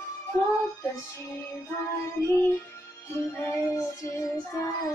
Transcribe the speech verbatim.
我多喜欢你，你会知道。